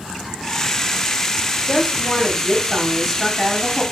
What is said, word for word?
Just want to get going. Struck out of the hole.